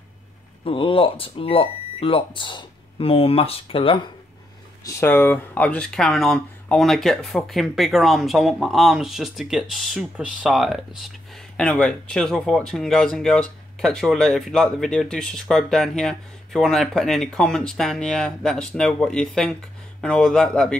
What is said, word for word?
lot, lot, lot more muscular. So I'm just carrying on. I want to get fucking bigger arms. I want my arms just to get super sized. Anyway, cheers all for watching, guys and girls. Catch you all later. If you like the video, do subscribe down here. If you want to put in any comments down here, let us know what you think and all of that. That'd be